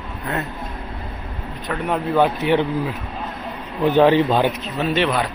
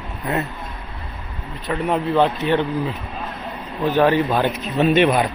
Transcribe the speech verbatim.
है, चढ़ना भी बाकी है, वो जा रही भारत की वंदे भारत।